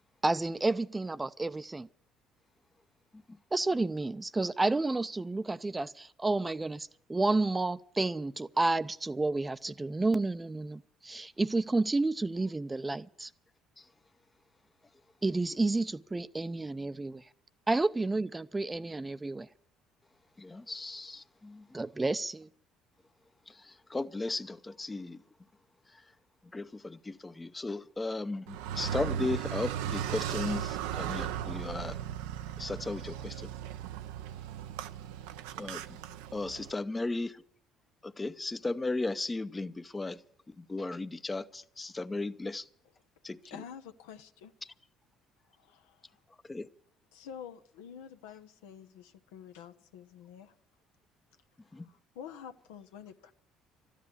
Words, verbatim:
as in everything about everything. That's what it means, because I don't want us to look at it as, oh my goodness, one more thing to add to what we have to do. No, no, no, no, no. If we continue to live in the light, it is easy to pray any and everywhere. I hope you know you can pray any and everywhere. Yes. God bless you. God bless you, Doctor T. Grateful for the gift of you. So, um, start with the, I hope the questions, um, you, you are satisfied with your question. Uh, oh, Sister Mary. Okay, Sister Mary, I see you blink before I go and read the chat. Sister Mary, let's take you. I have a question. Okay. So, you know the Bible says we should pray without ceasing, yeah? Mm-hmm. What happens when a